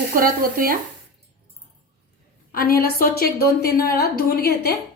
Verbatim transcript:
कुकरात ओतूया आणि याला स्वच्छ एक दोन तीन वेळा धुवून घेते